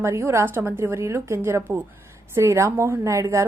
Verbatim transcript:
మరియు రాష్ట్ర మంత్రివర్యులు కింజరపు శ్రీ రామ్మోహన్ నాయుడు గారు